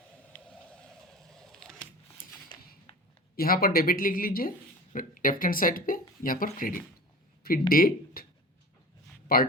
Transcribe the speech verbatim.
यहाँ पर डेबिट लिख लीजिए लेफ्ट हैंड साइड पे, यहाँ पर क्रेडिट, फिर डेट